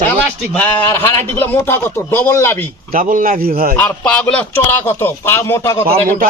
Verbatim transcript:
elastic ভাই আর হাড়াটি গুলো মোটা কত ডবল নাভি ডাবল নাভি ভাই আর পা গুলো চড়া কত পা মোটা কত